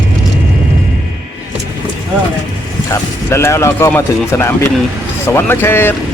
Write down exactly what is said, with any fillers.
ครับแล้วแล้วเราก็มาถึงสนามบินสวรรณเขต